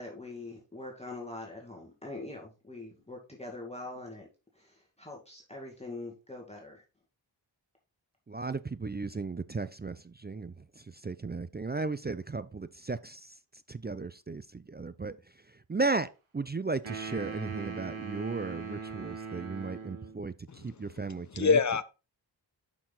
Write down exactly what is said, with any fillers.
that we work on a lot at home. I mean, you know, we work together well, and it helps everything go better. A lot of people using the text messaging and to stay connecting. And I always say the couple that sexts together stays together. But Matt, would you like to share anything about your rituals that you might employ to keep your family connected? Yeah.